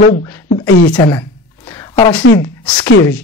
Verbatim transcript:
إي ثمن. رشيد سكيري.